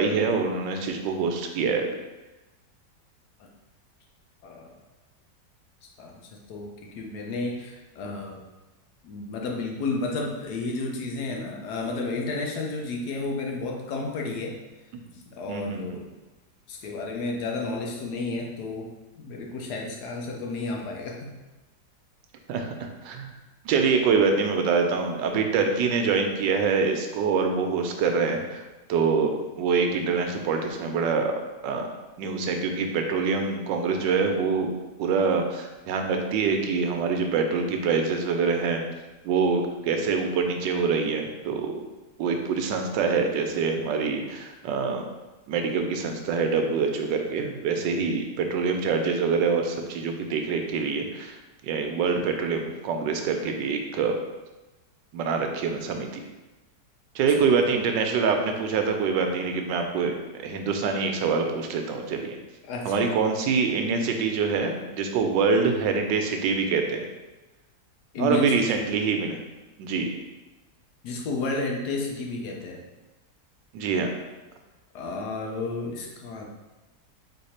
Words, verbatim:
है और उन्होंने इस चीज़ को होस्ट किया है। अच्छा, तो क्योंकि मैंने आ, मतलब बिल्कुल मतलब ये जो चीज़ें हैं ना, आ, मतलब इंटरनेशनल जो जीके है वो मैंने बहुत कम पढ़ी है और उसके बारे में ज़्यादा नॉलेज तो नहीं है, तो मेरे को शायद इसका आंसर तो नहीं आ पाएगा। चलिए कोई बात नहीं, मैं बता देता हूँ। अभी टर्की ने ज्वाइन किया है इसको और वो होस्ट कर रहे हैं, तो वो एक इंटरनेशनल पॉलिटिक्स में बड़ा न्यूज़ है, क्योंकि पेट्रोलियम कांग्रेस जो है वो पूरा ध्यान रखती है कि हमारी जो पेट्रोल की प्राइसेस वगैरह हैं वो कैसे ऊपर नीचे हो रही है। तो वो एक पूरी संस्था है, जैसे हमारी मेडिकल की संस्था है डब्ल्यू एच ओ करके, वैसे ही पेट्रोलियम चार्जेस वगैरह और सब चीज़ों की देखरेख के लिए या वर्ल्ड पेट्रोलियम कांग्रेस करके भी एक बना रखी है समिति। चलिए कोई बात नहीं, इंटरनेशनल आपने पूछा था कोई बात नहीं, लेकिन मैं आपको हिंदुस्तानी एक सवाल पूछ लेता हूँ। चलिए, हमारी कौन सी इंडियन सिटी जो है जिसको वर्ल्ड हेरिटेज सिटी भी कहते हैं और अभी रिसेंटली ही मिला जी, जिसको वर्ल्ड हेरिटेज सिटी भी कहते हैं? जी हाँ। इसका